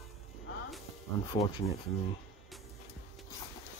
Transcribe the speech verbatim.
Unfortunate for me.